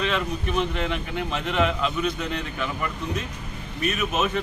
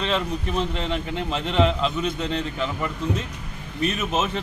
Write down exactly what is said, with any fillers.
గారు ముఖ్యమంత్రి అయినాకనే మధిర అభివృద్ధి అనేది కనపడుతుంది. మీరు భవిష్యత్తు